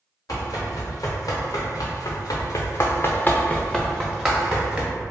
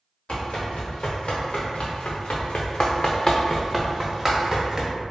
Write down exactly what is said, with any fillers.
(no speech)